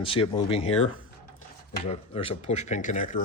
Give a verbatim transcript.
can see it moving here. There's a, there's a push pin connector